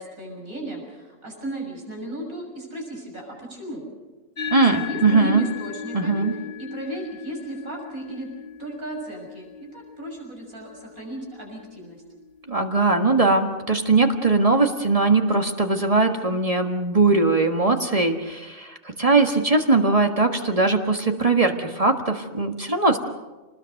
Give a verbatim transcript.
твоим мнением, остановись на минуту и спроси себя, а почему? М, Сравни с другими мгм, мгм. источниками и проверь, есть ли факты или только оценки. И так проще будет со- сохранить объективность. Ага, ну да, потому что некоторые новости, ну, они просто вызывают во мне бурю эмоций. Хотя, если честно, бывает так, что даже после проверки фактов все равно